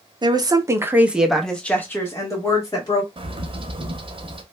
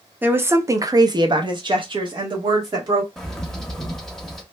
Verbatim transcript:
There was something crazy about his gestures and the words that broke.